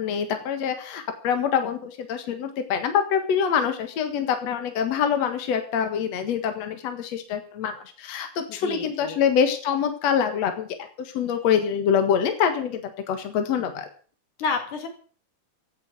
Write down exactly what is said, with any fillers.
নেই। তারপরে যে আপনার মোটা বন্ধু সে তো আসলে নড়তেই পারে না বা আপনার প্রিয় মানুষ সেও কিন্তু আপনার অনেক ভালো মানুষের একটা ইয়ে নেয়। যেহেতু আপনি অনেক শান্তশিষ্ট একটা মানুষ। তো জি, শুনে কিন্তু জি। আসলে বেশ চমৎকার লাগলো। আপনি যে এত সুন্দর করে এই জিনিসগুলো বললেন তার জন্য কিন্তু আপনাকে অসংখ্য ধন্যবাদ। না আপনার সাথে